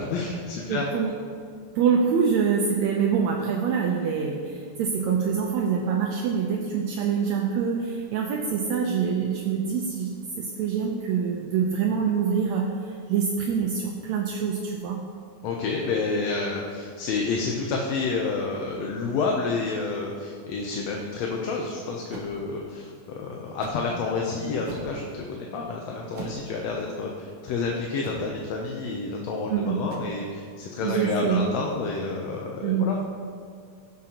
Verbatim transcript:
Super. Pour le coup, je c'était mais bon, après voilà, il est tu sais, c'est comme tous les enfants, ils aiment pas marcher, mais dès que tu le challenges un peu et en fait, c'est ça, je je me dis, si c'est ce que j'aime que de vraiment lui ouvrir l'esprit, mais sur plein de choses, tu vois? OK, beh, heu, c'est et c'est tout à fait, heu, louable et heu et c'est même une très bonne chose. Je pense que, heu, à travers ton récit, en tout cas, je ne te connais pas, mais à travers ton récit, tu as l'air d'être, heu, très impliquée dans ta vie de famille et dans ton rôle de Mmh maman et c'est très agréable à j'essaye. entendre et heu et Mmh. voilà.